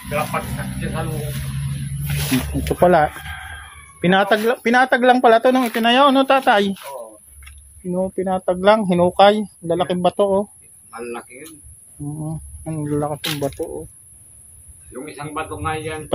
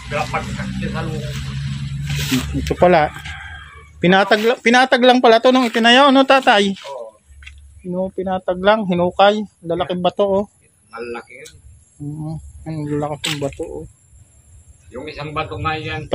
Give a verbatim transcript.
Pinapagsak niya sa loob. Ito pala. Pinatag, pinatag lang pala ito nung itinayaw, no tatay? Oo. No, pinatag lang, hinukay. Lalaking bato, oh. Malaki yun. Oo. Ang lalaki ng bato, oh. Yung isang bato nga yan.